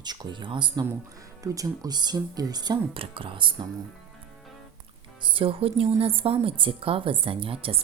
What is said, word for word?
ясному, людям усім і усьому прекрасному. Сьогодні у нас з вами цікаве заняття з